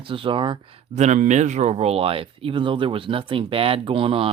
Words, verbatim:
are than a miserable life, even though there was nothing bad going on.